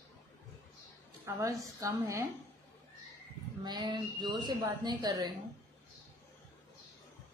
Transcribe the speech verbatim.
आवाज़ कम है, मैं जोर से बात नहीं कर रही हूँ।